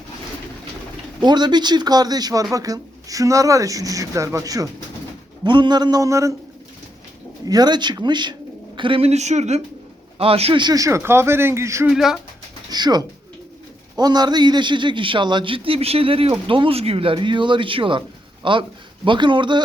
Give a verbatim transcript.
Orada bir çift kardeş var bakın. Şunlar var ya, şu cücükler bak şu. Burunlarında onların yara çıkmış. Kremini sürdüm. Aa şu şu şu kahverengi şuyla şu. Onlar da iyileşecek inşallah. Ciddi bir şeyleri yok. Domuz gibiler. Yiyorlar, içiyorlar. Abi, bakın orada